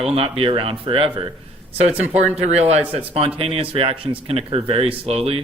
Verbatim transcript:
will not be around forever. So it's important to realize that spontaneous reactions can occur very slowly.